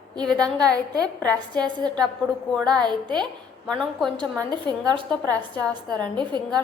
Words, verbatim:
ఈ విధంగా అయితే ప్రెస్ చేసేటప్పుడు కూడా అయితే మనం కొంచెం మంది ఫింగర్స్తో ప్రెస్ చేస్తారండి. ఫింగర్స్